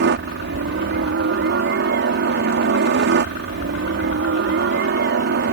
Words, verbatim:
(no speech)